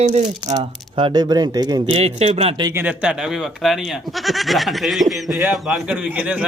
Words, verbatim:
ਸਾਡੇ ਬਰੇਂਟੇ ਕਹਿੰਦੇ ਇੱਥੇ ਬਰਾਂਟੇ ਹੀ ਕਹਿੰਦੇ, ਤੁਹਾਡਾ ਵੀ ਵੱਖਰਾ ਨਹੀਂ ਆ। ਬਰਾਂਟੇ ਵੀ ਕਹਿੰਦੇ ਆ, ਬਾਗੜ ਵੀ ਕਹਿੰਦੇ।